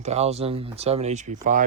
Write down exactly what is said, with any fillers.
one thousand seven H P five.